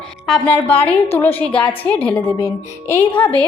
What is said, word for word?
আপনার বাড়ির তুলসী গাছে ঢেলে দেবেন। এইভাবে